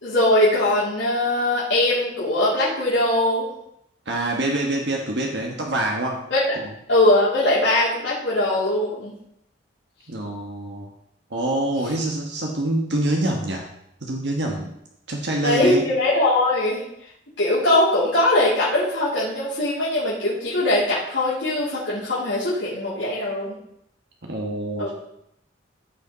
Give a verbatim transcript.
Rồi còn ờ, em của Black Widow. À biết biết biết biết tôi biết đấy, tóc vàng đúng không? Với ừ với lại ba của Black Widow luôn. Ồ, ồ, thế sao, sao tôi tôi nhớ nhầm nhỉ? Sao tôi nhớ nhầm trong trailer Đấy, đấy. kiểu đấy thôi. Kiểu câu cũng có đề cập đến Falcon trong phim ấy, nhưng mà kiểu chỉ có đề cập thôi chứ Falcon không hề xuất hiện một giây nào luôn. Ồ, Ừ.